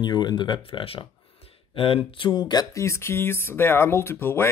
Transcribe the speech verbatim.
in the web flasher. And to get these keys, there are multiple ways.